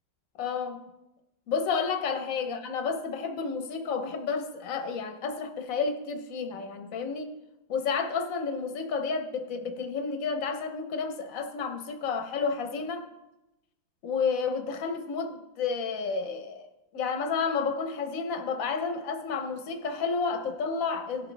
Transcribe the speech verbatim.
اه، بص اقول لك على حاجه، انا بس بحب الموسيقى وبحب أس... أ- يعني اسرح بخيالي كتير فيها، يعني فاهمني. وساعات اصلا الموسيقى ديت بت... بتلهمني كده، انت عارف ساعات ممكن أمس... اسمع موسيقى حلوه حزينه و... وتدخلني في مود، آه، يعني مثلا لما بكون حزينه ببقى عايزه اسمع موسيقى حلوه تطلع